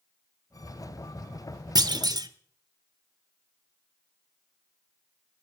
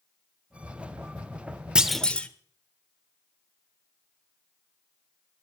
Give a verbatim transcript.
(no speech)